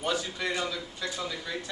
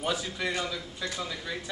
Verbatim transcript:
Once you click on the click on the create tab,